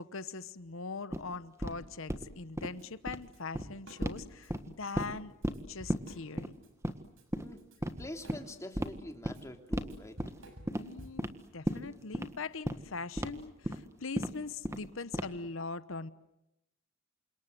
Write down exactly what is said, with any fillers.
focuses more on projects, internship, and fashion shows than just theory. Placements definitely matter too, right? Mm, definitely, but in fashion, placements depends a lot on